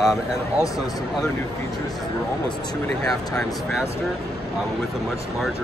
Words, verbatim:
Um, and also some other new features is we're almost two and a half times faster um, with a much larger